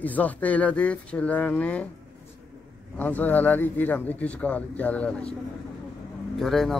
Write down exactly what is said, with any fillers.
İzah da elədi fikirlərini. Ancaq hələlik deyirəm də güc qalib gəlir hələ ki. Görək nə